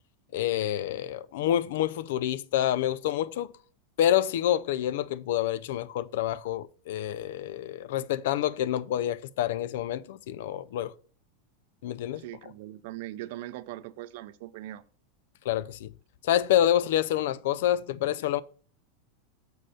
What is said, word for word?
eh, muy, muy futurista, me gustó mucho, pero sigo creyendo que pudo haber hecho mejor trabajo, eh, respetando que no podía gestar en ese momento, sino luego. ¿Me entiendes? Sí, claro, yo también, yo también comparto pues la misma opinión. Claro que sí. ¿Sabes? Pero debo salir a hacer unas cosas, ¿te parece, Olo?